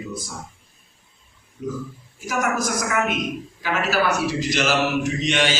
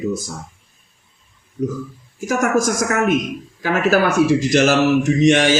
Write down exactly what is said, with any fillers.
dosa. Loh, kita takut sesekali karena kita masih hidup di dalam dunia